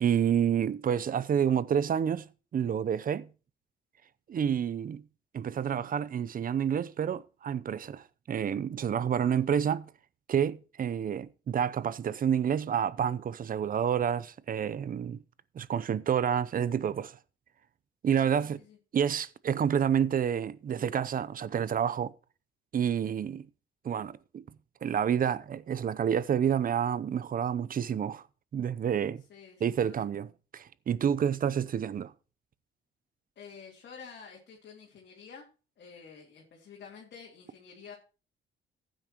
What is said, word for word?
Y pues hace como tres años lo dejé y empecé a trabajar enseñando inglés, pero a empresas. Eh, yo trabajo para una empresa que eh, da capacitación de inglés a bancos, aseguradoras, eh, consultoras, ese tipo de cosas. Y la verdad, y es, es completamente desde casa, o sea, teletrabajo. Y bueno, la vida, es la calidad de vida me ha mejorado muchísimo desde Sí, que hice sí, el sí. cambio. ¿Y tú qué estás estudiando? Eh, yo ahora estoy estudiando ingeniería, eh, y específicamente ingeniería.